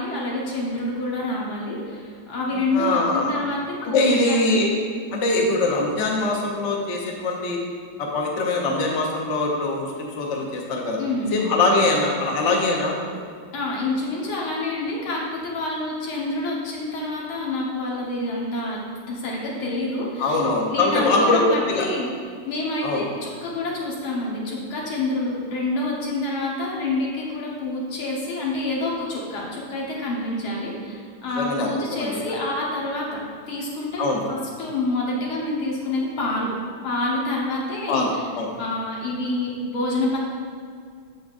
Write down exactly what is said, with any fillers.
అలాగే చంద్రుడు కూడా రావాలి. అవి రెండు వచ్చిన ఆ! తర్వాతే అంటే ఇది కోడికట్ అంటే ఇప్పుడు రంజాన్ మాసంలో చేసేటువంటి ఆ పవిత్రమైన రంజాన్ మాసంలో ఇప్పుడు ముస్లిం సోదరులు చేస్తారు కదా! హ్మ్. సేమ్ అలాగేనా అలాగేనా? ఆ! ఇంచుమించు అలానే అండి. కాకపోతే వాళ్ళు చంద్రుడొచ్చిన తర్వాత నాకు వాళ్ళది అంత సరిగ్గా తెలీదు. అవునవును. కాబట్టి వాళ్ళు కూడా నేననుకోవడం కొద్దిగా బట్టి మేమైతే అవును. చుక్క కూడా చూస్తామండి. చుక్క, చంద్రుడు రెండు వచ్చిన తర్వాత రెండిటికి కూడా పూజ చేసి అంటే ఏదో ఒక చుక్క, చుక్క అయితే కనిపించాలి. ఆహ్, నిజంగానే పూజ చేసి అద్భుతమండి. ఆ తర్వాత తీసుకుంటే అవును. ఫస్ట్ మొదటిగా మేము తీసుకునేది పాలు. పాలు తర్వాతే పాలు. అవును. ఆహ్, ఇవి భోజన ప